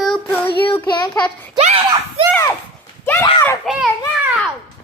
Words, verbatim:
Poo poo you can't catch. Genesis! Get out of here now!